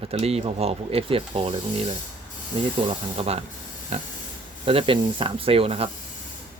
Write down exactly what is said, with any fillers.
แบตเตอรี่พอๆพวก เอฟ สิบเอ็ด Pro เลยพวกนี้เลยไม่ใช่ตัวละพันกว่าบาทนะก็จะเป็นสามเซลล์นะครับ